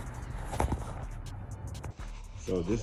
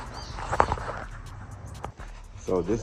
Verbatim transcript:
So this